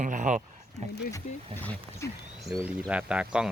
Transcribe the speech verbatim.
ของเราดูลีลาตากล้อง